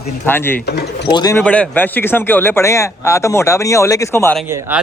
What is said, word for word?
हाँ जी, उस दिन भी बड़े वैश्य किस्म के ओले पड़े हैं। आ तो मोटा भी नहीं है, ओले किसको मारेंगे।